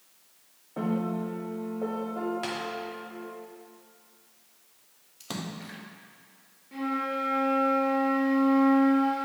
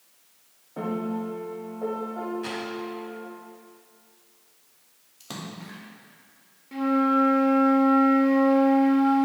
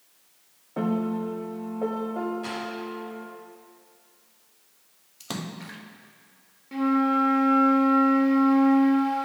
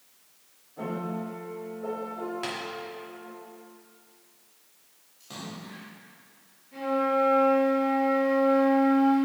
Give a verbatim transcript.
(no speech)